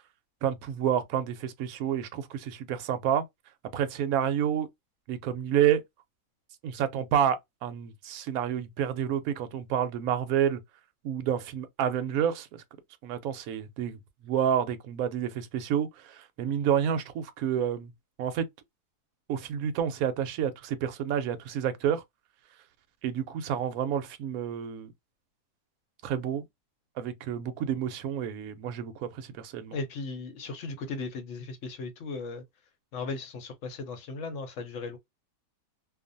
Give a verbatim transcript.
Plein de pouvoirs, plein d'effets spéciaux et je trouve que c'est super sympa. Après, le scénario, il est comme il est. On s'attend pas à un scénario hyper développé quand on parle de Marvel ou d'un film Avengers, parce que ce qu'on attend, c'est des pouvoirs, des combats, des effets spéciaux. Mais mine de rien, je trouve que, euh, en fait, au fil du temps, on s'est attaché à tous ces personnages et à tous ces acteurs. Et du coup, ça rend vraiment le film euh, très beau, avec euh, beaucoup d'émotions. Et moi, j'ai beaucoup apprécié personnellement. Et puis, surtout du côté des effets, des effets spéciaux et tout, euh, Marvel, ils se sont surpassés dans ce film-là, non? Ça a duré long.